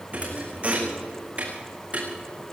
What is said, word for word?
(no speech)